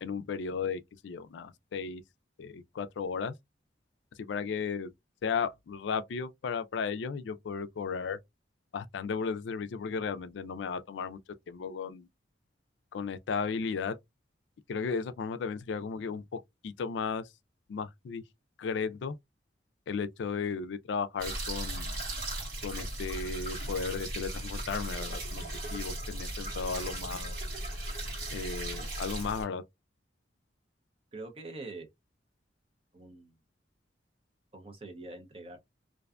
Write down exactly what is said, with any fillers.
en un periodo de, qué sé yo, unas seis, eh, cuatro horas, así para que sea rápido para, para ellos y yo poder cobrar bastante por ese servicio porque realmente no me va a tomar mucho tiempo con, con esta habilidad. Y creo que de esa forma también sería como que un poquito más, más discreto el hecho de, de trabajar con, con este poder de teletransportarme, ¿verdad? Como que si vos tenés pensado algo más, eh, algo más, ¿verdad? Creo que un, ¿cómo se diría? Entregar.